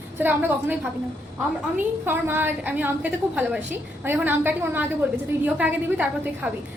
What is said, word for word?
সেটা আমরা কখনোই ভাবি না। আমি আমার মা, আমি আম খেতে খুব ভালোবাসি, আমি যখন আম কাটি আমার মা আগে বলবে যে তুই রিওকে আগে দিবি তারপর তুই খাবি,